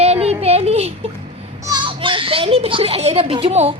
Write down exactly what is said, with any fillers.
Belly, belly. Belly, belly. Ay, ay, na, video mo.